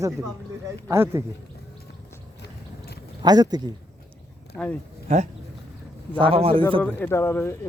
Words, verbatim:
আসতে কি আসতে কি হ্যাঁ